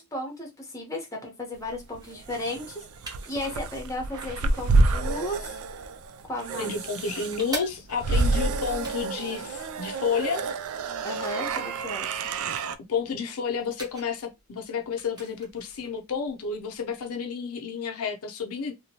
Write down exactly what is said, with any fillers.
pontos possíveis, que dá pra fazer vários pontos diferentes. E aí você aprendeu a fazer esse ponto de luz. Qual aprendi o ponto de luz, aprendi o ponto de, de folha. Aham, como que é? O ponto de folha, você começa, você vai começando, por exemplo, por cima o ponto, e você vai fazendo ele em linha reta, subindo